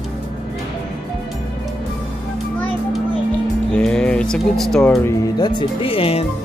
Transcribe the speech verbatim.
There, it's a good story. That's it. The end.